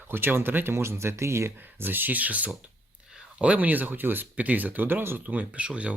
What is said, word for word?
Хоча в інтернеті можна знайти її за шість тисяч шістсот. Але мені захотілося піти взяти одразу, тому я пішов, взяв